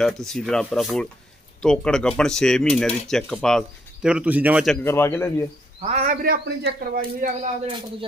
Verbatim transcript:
तहसील रामपुरा फूल ਤੋਕੜ ਗੱਭਣ छे महीने की चैक पास। तो फिर तुसीं जमा चैक करवा के लिया? हाँ हाँ वीरे अपनी चैक करवाई हुई अगला